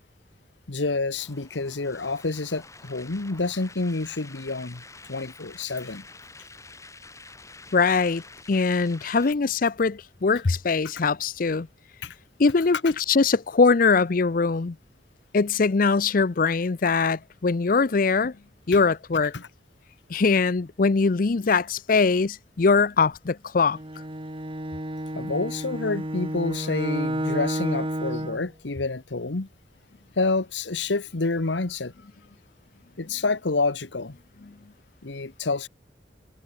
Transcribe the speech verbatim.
Just because your office is at home doesn't mean you should be on twenty-four seven. Right. And having a separate workspace helps too. Even if it's just a corner of your room, it signals your brain that when you're there, you're at work. And when you leave that space, you're off the clock. I've also heard people say dressing up for work, even at home, helps shift their mindset. It's psychological. It tells